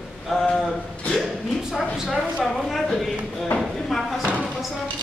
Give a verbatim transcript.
Mim só que os caras não estavam nada ali. E mapa só não passava.